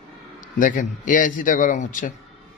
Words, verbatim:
দেখেন এই আইসিটা গরম হচ্ছে।